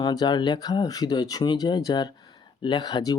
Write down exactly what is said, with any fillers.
যার লেখা হৃদয় ছুঁয়ে যায়, যার লেখা জীবন